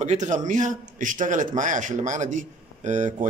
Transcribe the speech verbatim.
فجيت اغميها اشتغلت معايا عشان اللي معانا دي آه كويس.